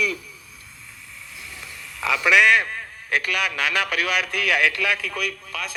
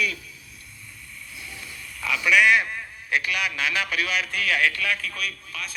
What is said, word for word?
આપણે એટલા નાના પરિવારથી એટલા કે કોઈ પાસે